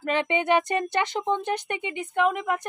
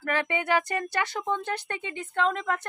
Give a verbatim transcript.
আপনারা পেয়ে যাচ্ছেন চারশো পঞ্চাশ থেকে ডিসকাউন্টে পাচ্ছেন